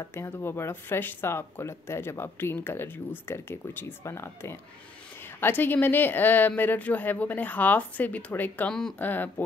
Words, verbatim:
आते हैं तो वो बड़ा फ्रेश सा आपको लगता है जब आप ग्रीन कलर यूज़ करके कोई चीज़ बनाते हैं। अच्छा, ये मैंने मिरर जो है वो मैंने हाफ से भी थोड़े कम